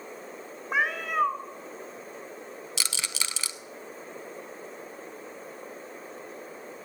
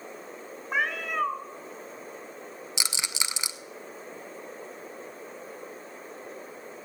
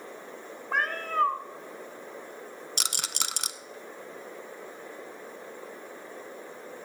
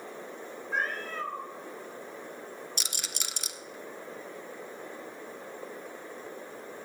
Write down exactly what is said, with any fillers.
(no speech)